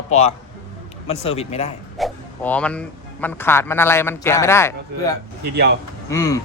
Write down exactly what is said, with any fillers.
ปอมันเซอร์วิสไม่ได้อ๋อมันมันขาดมันอะไรมันแกะไม่ได้เพื่อทีเดียวอืม